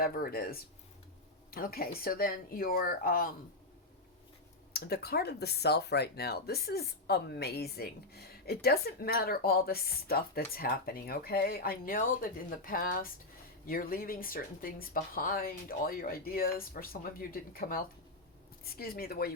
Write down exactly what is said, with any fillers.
whatever it is. Okay, so then your, um, the card of the self right now, this is amazing. It doesn't matter all the stuff that's happening, okay? I know that in the past, you're leaving certain things behind. All your ideas, for some of you, didn't come out, excuse me, the way you